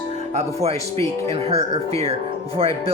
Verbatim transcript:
uh, before I speak in hurt or fear, before I build